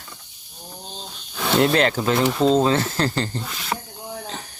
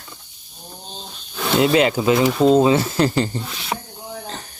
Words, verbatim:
นี่แบกขึ้นไปทั้งคู่เลย